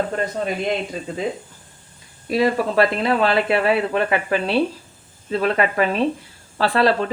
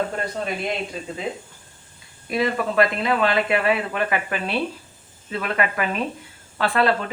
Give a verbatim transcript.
பருப்பு ரசம் ரெடி ஆகிட்டு இருக்குது. இன்னொரு பக்கம் பார்த்திங்கன்னா வாழைக்காவை இது போல் கட் பண்ணி இது போல் கட் பண்ணி மசாலா போட்டு